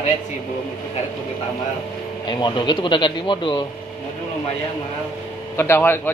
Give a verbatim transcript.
Karet sih, belum karet lebih tamal. Eh modul itu udah ganti modul. Modul lumayan mahal. Kedawat